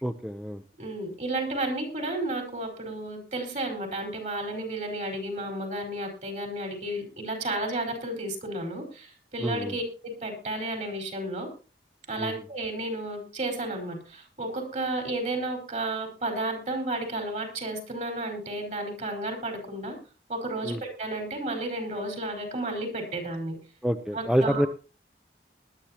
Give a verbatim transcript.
Okay. ఆ! హ్మ్. ఇలాంటివన్నీ కూడా నాకు అప్పుడు తెలిసాయన్నమాట. అంటే వాళ్ళని వీళ్ళని అడిగి మా అమ్మగారిని, అత్తయ్య గారిని అడిగి ఇలా చాలా జాగ్రత్తలు తీసుకున్నాను. హ్మ్. హ్మ్. పిల్లోడికి ఏది పెట్టాలి అనే విషయంలో. హ్మ్. అలాగే నేను చేశానన్నమాట. ఒక్కొక్క ఏదైనా ఒక పదార్థం వాడికి అలవాటు చేస్తున్నాను అంటే దానికి కంగారు పడకుండా ఒకరోజు హ్మ్. పెట్టానంటే మళ్ళీ రెండు రోజులు ఆగాక మళ్ళీ పెట్టేదాన్ని. ఓకే. ఒక ఆల్టర్‌నేట్